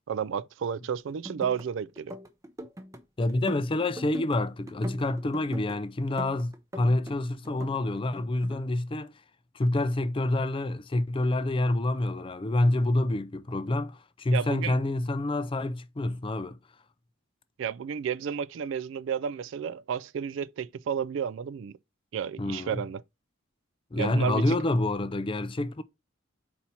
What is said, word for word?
Adam aktif olarak çalışmadığı için daha ucuza denk geliyor. Ya bir de mesela şey gibi artık açık arttırma gibi yani kim daha az paraya çalışırsa onu alıyorlar. Bu yüzden de işte Türkler sektörlerle sektörlerde yer bulamıyorlar abi. Bence bu da büyük bir problem. Çünkü Ya sen bugün kendi insanına sahip çıkmıyorsun abi. ya bugün Gebze makine mezunu bir adam mesela asgari ücret teklifi alabiliyor, anladın mı? Ya Hmm. işverenden. Ya Yani bunlar bir alıyor tık da bu arada gerçek bu.